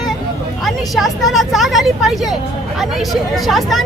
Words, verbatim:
आणि शासनाला जाग आली पाहिजे आणि शासनाने